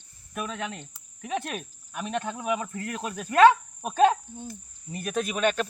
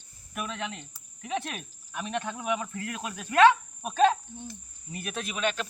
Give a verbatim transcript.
কেউ না জানে, ঠিক আছে? আমি না থাকলে আমার ফ্রিজে করে দিস, ওকে? নিজে তো জীবনে একটা